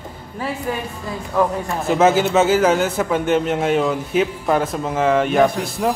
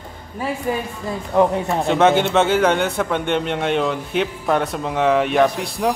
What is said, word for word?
Nice, nice, nice. Okay sa akin. So bagay na bagay, lalo sa pandemya ngayon, hip para sa mga yappies, no?